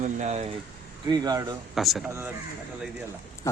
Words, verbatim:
Tree guard ಅದೆಲ್ಲ ಇದೆಯಲ್ಲ.